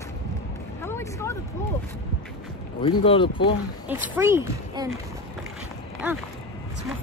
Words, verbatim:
How about we just go to the pool? We can go to the pool. It's free and yeah, it's more